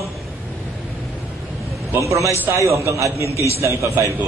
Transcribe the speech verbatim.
Compromise tayo hanggang admin case lang ipafile ko.